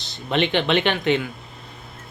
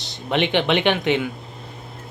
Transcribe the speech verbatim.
balikan balikan natin